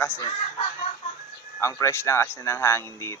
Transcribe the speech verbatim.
Kasi ang fresh lang kasi ng hangin dito.